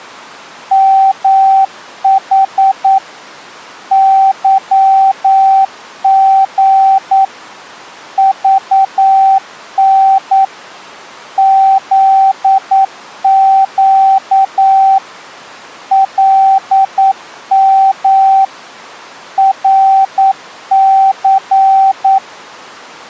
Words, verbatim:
(no speech)